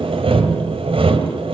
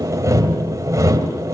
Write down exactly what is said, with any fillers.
(no speech)